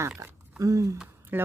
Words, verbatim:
อืม